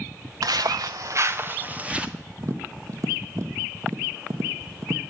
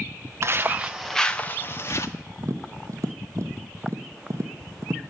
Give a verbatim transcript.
(no speech)